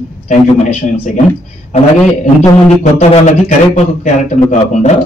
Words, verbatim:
Thank you Mahesh once again. అలాగే ఎంతో మంది కొత్త వాళ్ళకి కరేపాకు క్యారెక్టర్లు కాకుండా